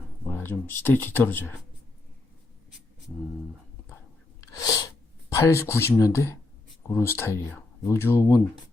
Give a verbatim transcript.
뭐야, 좀 시대에 뒤떨어져요. 음, 팔십, 구십 년대? 그런 스타일이에요. 요즘은